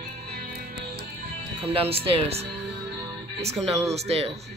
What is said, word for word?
Come down the stairs. Let's come down the little stairs.